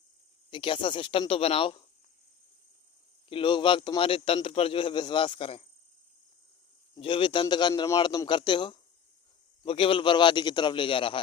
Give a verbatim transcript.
एक ऐसा सिस्टम तो बनाओ कि लोग बाग तुम्हारे तंत्र पर जो है विश्वास करें। जो भी तंत्र का निर्माण तुम करते हो वो केवल बर्बादी की तरफ ले जा रहा है।